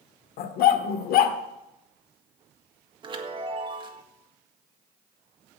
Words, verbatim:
(no speech)